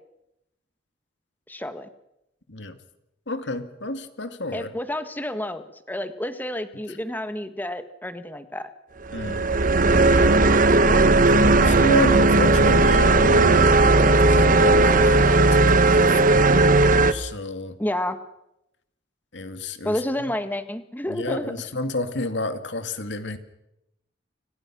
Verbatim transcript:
struggling. Yeah. Okay. That's that's all right. If, without student loans, or like, let's say like you didn't have any debt or anything like that. So yeah. It was. It well, was this was enlightening. Yeah, it was fun talking about the cost of living.